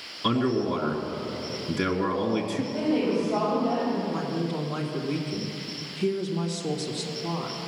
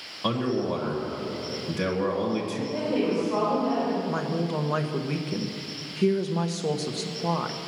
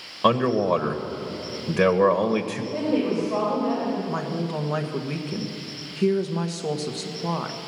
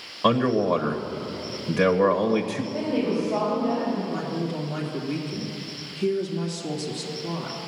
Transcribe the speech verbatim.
Underwater, there were only two... My hold on life would weaken. Here is my source of supply.